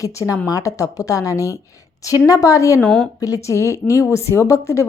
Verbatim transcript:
ఇచ్చిన మాట తప్పుతానని చిన్న భార్యను పిలిచి నీవు శివభక్తుడి